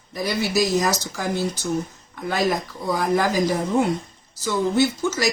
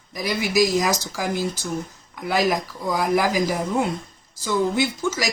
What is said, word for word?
that every day he has to come into a lilac or a lavender room. So we've put like